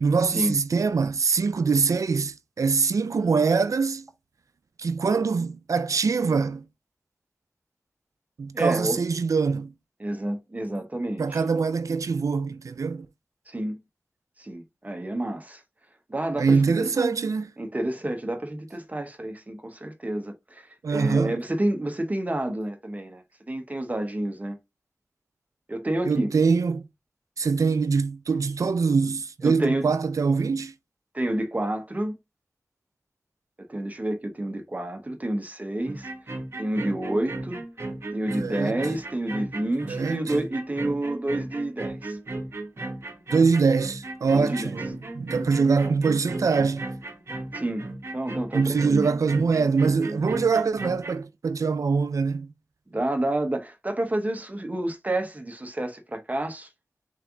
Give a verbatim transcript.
No nosso Sim. sistema, cinco d seis é cinco moedas que, quando ativa, É, causa o- seis de dano exa- para exatamente. cada moeda que ativou, entendeu? Sim, sim. Aí é massa. Dá, dá Aí é pra gente testar. interessante, né? É interessante, dá pra gente testar isso aí, sim, com certeza. É, Aham. você tem, você tem dado, né, também, né? Você tem, tem os dadinhos, né? Eu tenho Eu aqui. tenho. Você tem de, to- de todos, os- Eu desde o tenho, quatro até o vinte. tenho de quatro. Eu tenho, deixa eu ver aqui, eu tenho um de quatro, tenho um de seis, tenho um de oito, tenho de Certo. dez, tenho de vinte e tenho Certo. dois, e tenho dois de dez. Dois de dez. Dois de Ótimo. dez. Dá para jogar com porcentagem. Sim. Não, não, tá Não precisa tranquilo. jogar com as moedas. Mas vamos jogar com as moedas para tirar uma onda, né? Dá, dá, dá. Dá para fazer os, os testes de sucesso e fracasso.